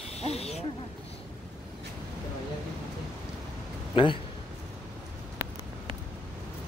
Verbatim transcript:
Đấy.